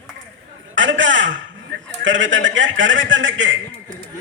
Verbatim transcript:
ಅನುಕ ಕಡಿಮೆ ತಂಡಕ್ಕೆ ಕಡಿಮೆ ತಂಡಕ್ಕೆ